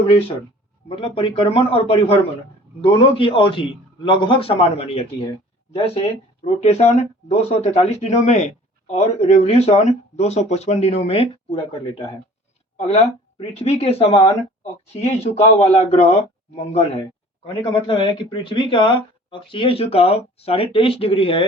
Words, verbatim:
Vibration मतलब परिक्रमण और परिभ्रमण दोनों की अवधि लगभग समान मानी जाती है। जैसे रोटेशन दो सौ तैंतालीस दिनों में और रेवोल्यूशन दो सौ पचपन दिनों में पूरा कर लेता है। अगला, पृथ्वी के समान अक्षीय झुकाव वाला ग्रह मंगल है। कहने का मतलब है कि पृथ्वी का अक्षीय झुकाव साढ़े तेईस डिग्री है